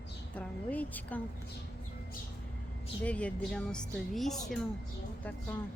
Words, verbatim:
Травичка. дев'ять дев'яносто вісім. Така.